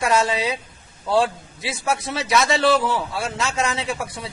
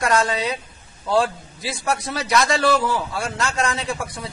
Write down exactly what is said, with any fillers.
करा लें और जिस पक्ष में ज्यादा लोग हों, अगर ना कराने के पक्ष में